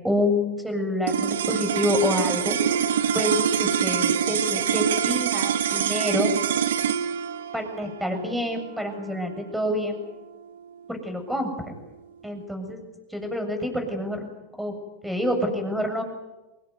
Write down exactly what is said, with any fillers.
o celular, un dispositivo o algo, pues que se, que se que exija dinero para estar bien, para funcionar de todo bien, porque lo compran. Entonces, yo te pregunto a ti, ¿por qué mejor, o te digo, ¿por qué mejor no